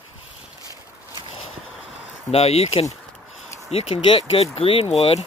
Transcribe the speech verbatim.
Now you can you can get good greenwood